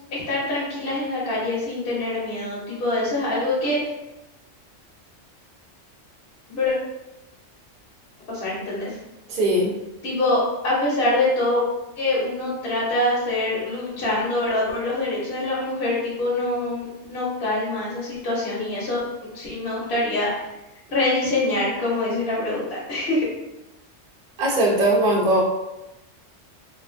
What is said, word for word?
estar tranquilas en la calle sin tener miedo. Tipo, eso es algo que, bro, o sea, ¿entendés? Sí. Tipo, a pesar de todo que uno trata de hacer luchando, ¿verdad?, por los derechos de la mujer, tipo, no, no calma esa situación y eso sí me gustaría rediseñar, como dice la pregunta. Acepto, Juanco.